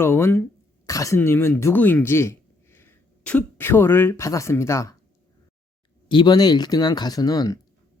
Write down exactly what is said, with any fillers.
부러운 가수님은 누구인지 투표를 받았습니다. 이번에 일 등한 가수는